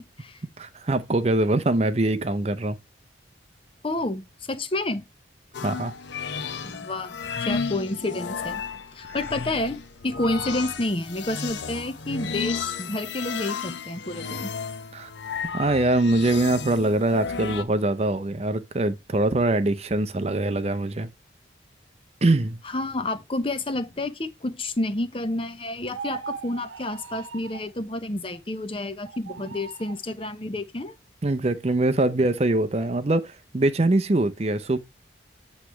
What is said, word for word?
आपको कैसे पता? मैं भी यही काम कर रहा हूँ। ओह, सच में? हाँ। वाह, क्या कोइंसिडेंस है। बट पता है कि कोइंसिडेंस नहीं है, मेरे को ऐसा लगता है कि देश भर के लोग यही करते हैं पूरे दिन। हाँ यार, मुझे भी ना थोड़ा लग रहा है आजकल बहुत ज़्यादा हो गया, और थोड़ा थोड़ा एडिक्शन सा लगा लगा मुझे। हाँ, आपको भी ऐसा लगता है कि कुछ नहीं करना है, या फिर आपका फोन आपके आसपास नहीं रहे तो बहुत एंजाइटी हो जाएगा कि बहुत देर से इंस्टाग्राम नहीं देखे हैं। एग्जैक्टली exactly, मेरे साथ भी ऐसा ही होता है। मतलब बेचैनी सी होती है सुबह